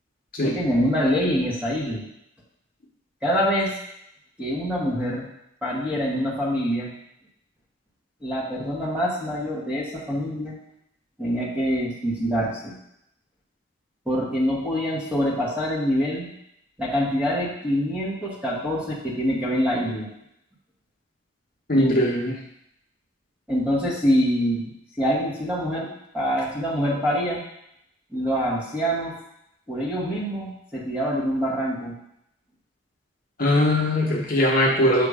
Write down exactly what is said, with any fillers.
Yo sim. como una ley en esa isla. Cada vez que una mujer pariera en una familia, la persona más mayor de esa familia tenía que suicidarse, porque no podían sobrepasar el nivel, la cantidad de quinientos catorce que tiene que haber en la isla. Increíble. Entonces, si, si, hay, si, una mujer, si una mujer paría, los ancianos, por ellos mismos, se tiraban en un barranco. Ah, creo que ya me acuerdo.